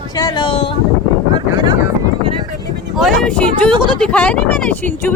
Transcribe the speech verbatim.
चलो और शिंजू को तो दिखाया नहीं मैंने, शिंजू